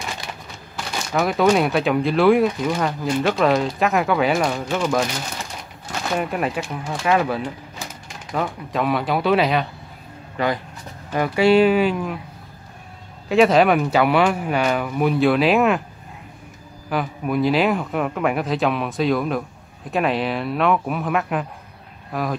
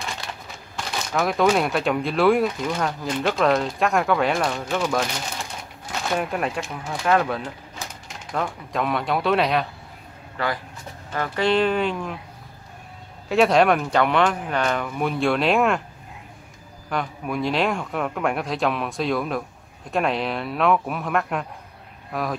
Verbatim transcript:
Đó, cái túi này người ta trồng dưa lưới cái kiểu ha, nhìn rất là chắc ha, có vẻ là rất là bền ha. Cái, cái này chắc khá là bền đó. Đó, trồng bằng trong cái túi này ha. Rồi à, cái cái giá thể mà mình trồng á là mùn dừa nén ha, mùn dừa nén, hoặc các bạn có thể trồng bằng sơ dừa cũng được. Thì cái này nó cũng hơi mắc ha. À, hồi